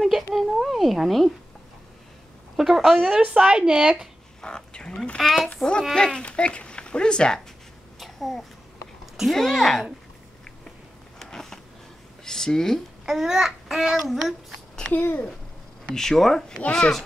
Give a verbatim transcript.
I'm getting in the way, honey. Look over on the other side, Nick. Turn it. Oh, look, Nick, Nick. What is that? Yeah. See? And look, and looks too. You sure? Yeah. It says